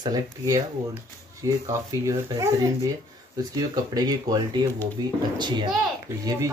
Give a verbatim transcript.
Select किया और ये काफ़ी जो है बेहतरीन भी है, उसकी जो कपड़े की क्वालिटी है वो भी अच्छी है। तो ये भी